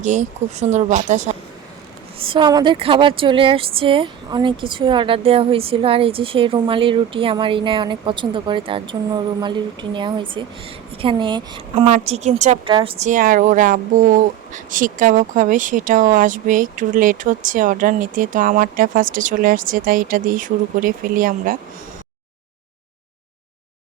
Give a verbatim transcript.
গিয়ে খুব সুন্দর বাতাস। সো আমাদের খাবার চলে আসছে, অনেক কিছুই অর্ডার দেওয়া হয়েছিল। আর এই যে সেই রুমালি রুটি আমার ইনায় অনেক পছন্দ করে, তার জন্য রুমালি রুটি নেওয়া হয়েছে। এখানে আমার চিকেন চাপটা আসছে, আর ওরা আব্বু শিক কাবাব খাবে, সেটাও আসবে। একটু লেট হচ্ছে অর্ডার নিতে, তো আমারটা ফার্স্টে চলে আসছে, তাই এটা দিয়ে শুরু করে ফেলি আমরা।